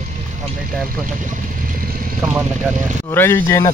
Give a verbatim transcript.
आंदे टाइम थोड़ा कमान लगा रहे हैं सूरज भी जे